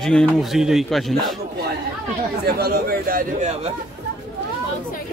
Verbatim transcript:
Nos vídeos aí com a gente. Você falou a verdade mesmo.